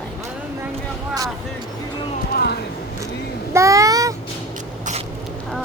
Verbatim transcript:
네.